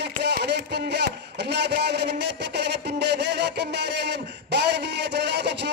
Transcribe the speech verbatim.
അனைത്തിന്ത്യ അണ്ണാ ദ്രാവിഡ മുന്നേറ്റ കഴകത്തിന്റെ നേതാക്കന്മാരെയും ഭാരതീയ ജനതാ കക്ഷി